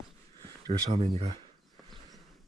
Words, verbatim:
这个上面你看